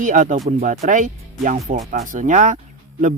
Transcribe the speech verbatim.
ataupun baterai yang voltasenya lebih